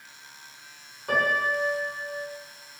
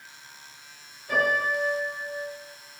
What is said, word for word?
(no speech)